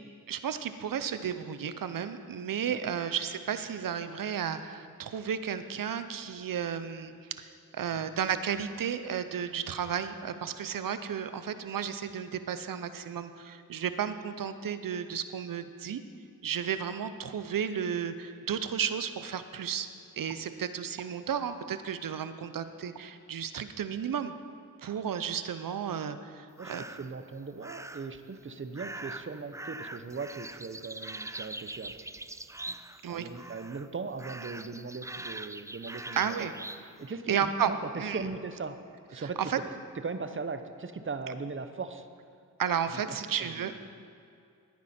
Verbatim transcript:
Je pense qu'ils pourraient se débrouiller quand même, mais heu, je sais pas s'ils arriveraient à trouver quelqu'un qui, hem, heu, dans la qualité, heu, de du travail, heu, parce que c'est vrai qu'en fait, moi, j'essaie de me dépasser un maximum. Je vais pas me contenter de de ce qu'on me dit, je vais vraiment trouver le d'autres choses pour faire plus et c'est peut-être aussi mon tort, hein, peut-être que je devrais me contacter du strict minimum pour, heu, justement, heu Ouais, heu c'est c'est dans ton droit et je trouve que c'est bien que tu aies surmonté parce que je vois que tu as quand même tu as réfléchi à à oui. long à longtemps avant de de demander de demander ton Ah oui, numéro et qu'est-ce qui et encore. maintenant quand tu as Mmh. surmonté ça, parce qu'en fait En tu fait, es quand même passé à l'acte. Qu'est-ce qui t'a donné la force alors en de fait, si passer tu veux,